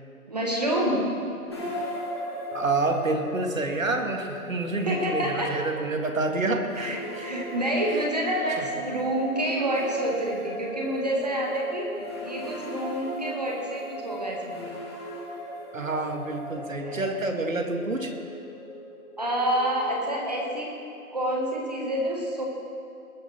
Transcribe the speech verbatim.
Mushroom. आप बिल्कुल सही यार, मुझे हिंट नहीं देना चाहिए था, तुमने बता दिया। नहीं, मुझे ना बस रूम के वर्ड सोच रही थी, क्योंकि मुझे ऐसा याद है कि ये कुछ रूम के वर्ड से कुछ होगा इसमें। हाँ बिल्कुल सही। चल तब अगला तू पूछ। आ, अच्छा, ऐसी कौन सी चीज है जो